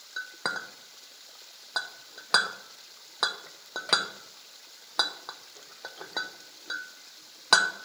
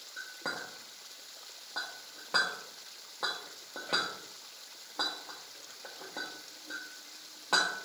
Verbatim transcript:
(no speech)